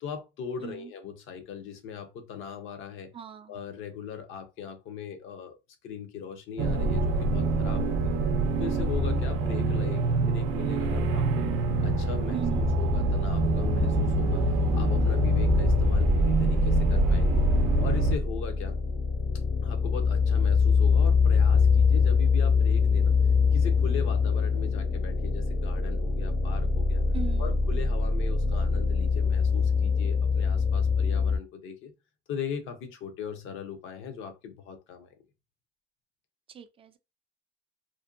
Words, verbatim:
तो आप तोड़ रही हुँ। हैं वो साइकिल जिसमें आपको तनाव आ रहा है हाँ। अ, रेगुलर आपकी आँखों में अ, स्क्रीन की रोशनी आ रही है जो कि बहुत खराब होती है। तो इससे होगा क्या ब्रेक लए ब्रेक मिलेगा ना आपको अच्छा हुँ। महसूस होगा, तनाव कम महसूस होगा, आप अपना विवेक का इस्तेमाल पूरी तरीके से कर पाएँगे और इससे होगा क्या आपको बहुत अच्छा महसूस होगा और प्रयास कीजिए जभी भी आप ब्रेक लें ना, किसी खुले वातावरण में जाके बैठिए जैसे गार्डन हो गया, पार्क हो गया और हुँ। खुले हवा में उसका आनंद लीजिए, महसूस कीजिए, अपने आस-पास पर्यावरण को देखिए। तो देखिए काफ़ी छोटे और सरल उपाय हैं जो आपके बहुत काम आएँगे। ठीक है।